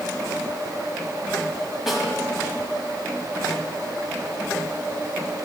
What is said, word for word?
(no speech)